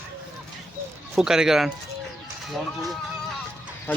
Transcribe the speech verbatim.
ફુકારી કરણ